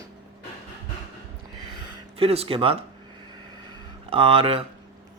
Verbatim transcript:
फिर उसके बाद और